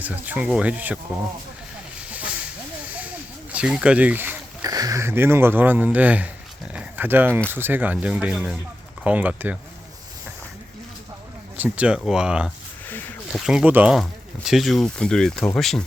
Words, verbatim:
그래서 충고해 주셨고, 지금까지 그 내놓은 거 돌았는데 가장 수세가 안정되어 있는 가온 같아요. 진짜 와, 곡성보다 제주 분들이 더 훨씬